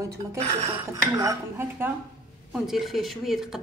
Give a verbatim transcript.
نتوما كتشوفوا نقدم معكم هكذا وندير فيه شويه